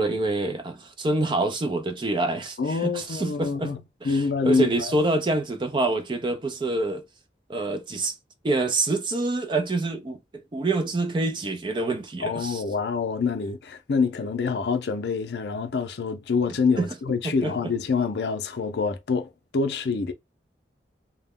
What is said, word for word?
因为啊，生蚝是我的最爱。哦，明白而且你明白。说到这样子的话，我觉得不是呃几十也十只呃就是五五六只可以解决的问题了。哦，哇哦，那你那你可能得好好准备一下，然后到时候如果真的有机会去的话，就千万不要错过，多多吃一点。